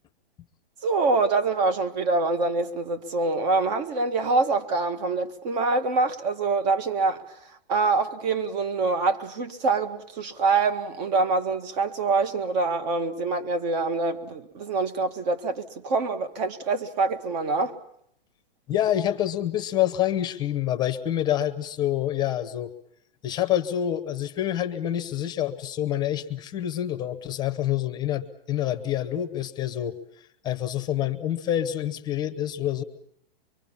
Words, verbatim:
So, da sind wir auch schon wieder bei unserer nächsten Sitzung. Ähm, haben Sie denn die Hausaufgaben vom letzten Mal gemacht? Also, da habe ich Ihnen ja äh, aufgegeben, so eine Art Gefühlstagebuch zu schreiben, um da mal so in sich reinzuhorchen. Oder ähm, Sie meinten ja, Sie haben da, wissen noch nicht genau, ob Sie da zeitlich zu kommen, aber kein Stress, ich frage jetzt nochmal nach. Ja, ich habe da so ein bisschen was reingeschrieben, aber ich bin mir da halt nicht so, ja, so, ich habe halt so, also ich bin mir halt immer nicht so sicher, ob das so meine echten Gefühle sind oder ob das einfach nur so ein inner, innerer Dialog ist, der so einfach so von meinem Umfeld so inspiriert ist oder so.